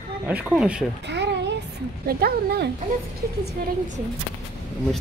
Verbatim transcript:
As conchas. Cara, essa. Legal, né? Olha essa aqui, que diferente.